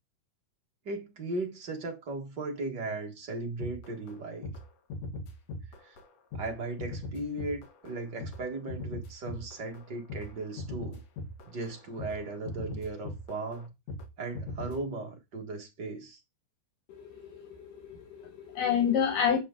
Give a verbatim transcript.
It creates such a comforting and celebratory vibe. I might experience like experiment with some scented candles too, just to add another layer of warmth and aroma to the space. And uh, I